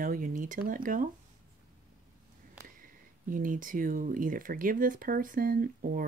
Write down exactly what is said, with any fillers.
know you need to let go. You need to either forgive this person or